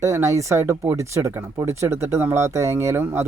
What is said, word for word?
നൈസായിട്ട് പൊടിച്ചെടുക്കണം. പൊടിച്ചെടുത്തിട്ട് നമ്മൾ ആ തേങ്ങയിലും അത്